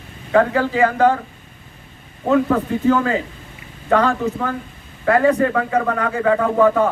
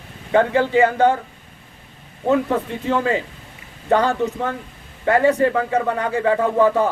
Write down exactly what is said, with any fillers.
करगिल के अंदर उन परिस्थितियों में जहां दुश्मन पहले से बंकर बना के बैठा हुआ था,